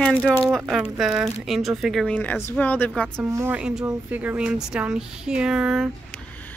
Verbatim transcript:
handle of the angel figurine as well. They've got some more angel figurines down here.